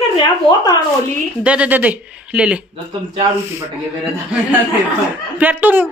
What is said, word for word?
कर रहा बहुत आनो ली दे दे दे दे ले ले जब तुम चार उसी पट गए फिर तुम